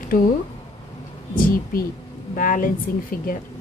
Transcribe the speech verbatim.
to G P, balancing figure.